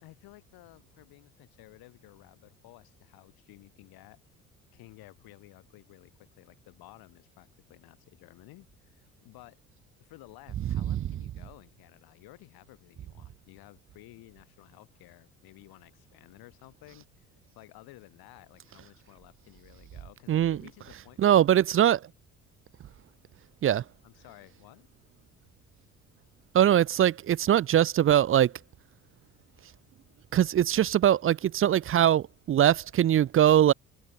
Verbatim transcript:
I feel like the for being conservative, your rabbit hole as to how extreme you can get can get really ugly really quickly. Like the bottom is practically Nazi Germany. But for the left, how left can you go in Canada? You already have everything you want. You have free national health care. Maybe you want to expand it or something. So like other than that, like how much more left can you really go? Mm, it reaches a point no, but it's not. Yeah. I'm sorry. What? Oh no, it's like it's not just about like. Because it's just about like it's not like how left can you go like.